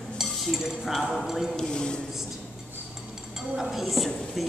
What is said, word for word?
She'd have probably used a piece of the